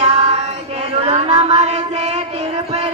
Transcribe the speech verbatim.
que no lo amarece,